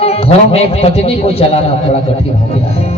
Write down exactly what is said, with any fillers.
घरों में एक पत्नी को चलाना बड़ा कठिन हो गया है।